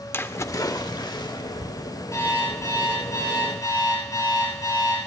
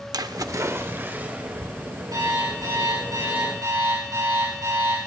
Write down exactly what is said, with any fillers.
(no speech)